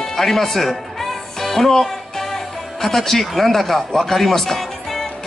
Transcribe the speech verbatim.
あります。この形なんだか分かりますか？